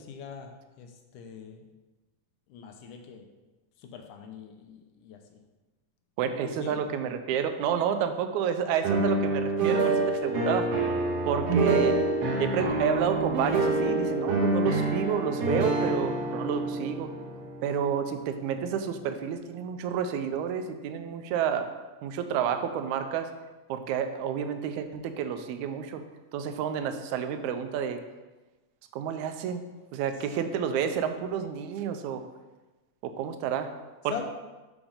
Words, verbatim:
siga, este, así de que súper fan y, y así. Bueno, eso es a lo que me refiero. No, no, tampoco, es, a eso es a lo que me refiero, por eso te preguntaba. Porque he, he hablado con varios así y dicen, no, pues no los sigo, los veo, pero no los sigo. Pero si te metes a sus perfiles, tienen un chorro de seguidores y tienen mucha, mucho trabajo con marcas, porque hay, obviamente hay gente que los sigue mucho. Entonces fue donde salió mi pregunta de, pues, ¿cómo le hacen? O sea, ¿qué gente los ve? ¿Serán puros niños o, o cómo estará? Por...